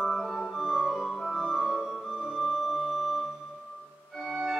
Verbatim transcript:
(no speech)